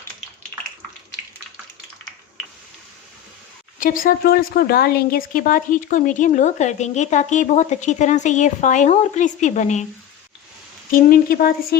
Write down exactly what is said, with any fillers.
जब सब रोल्स को डाल लेंगे उसके बाद हीट को मीडियम लो कर देंगे ताकि ये बहुत अच्छी तरह से ये फ्राई हो और क्रिस्पी बने। तीन मिनट के बाद इसे